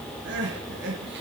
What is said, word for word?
(no speech)